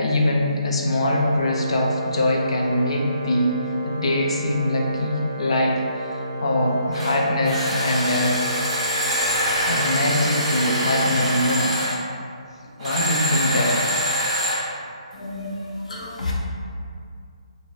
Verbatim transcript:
Even a small burst of joy can make the day seem lucky, like uh, hardness and uh, magic to harmony. What do you think that?